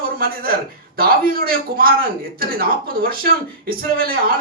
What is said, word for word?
ஒரு மனிதர், தாவீதுடைய குமாரன், எத்தனை நாற்பது வருஷம் இஸ்ரவேலை